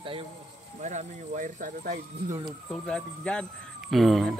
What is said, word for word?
Tayong maraming wire sana tayo, nulugtog natin dyan. Hmm.